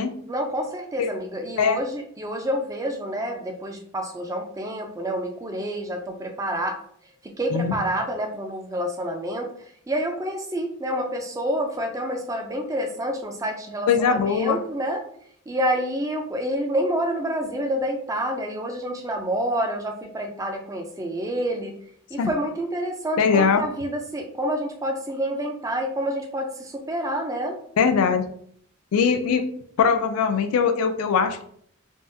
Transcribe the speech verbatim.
Não, com certeza, amiga. E É, hoje, e hoje eu vejo, né? Depois passou já um tempo, né? Eu me curei, já estou preparada, fiquei uhum, preparada, né, para um novo relacionamento. E aí eu conheci, né, uma pessoa, foi até uma história bem interessante no site de coisa boa. relacionamento, né? E aí eu- ele nem mora no Brasil, ele é da Itália. E hoje a gente namora, eu já fui para a Itália conhecer ele. E foi muito interessante como que a Legal, vida se, como a gente pode se reinventar e como a gente pode se superar, né? verdade. E, e provavelmente eu, eu, eu acho